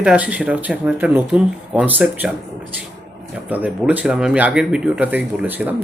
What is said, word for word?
যেটা আসি সেটা হচ্ছে এখন একটা নতুন কনসেপ্ট চালু করেছি। আপনাদের বলেছিলাম, আমি আগের ভিডিওটাতেই বলেছিলাম